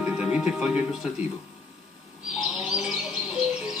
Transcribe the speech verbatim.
Lentamente il foglio illustrativo.